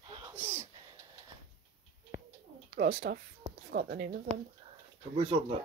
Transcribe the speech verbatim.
A lot of stuff. Forgot the name of them. Can we on that?